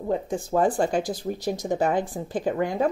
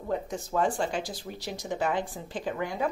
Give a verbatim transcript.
what this was. Like I just reach into the bags and pick at random.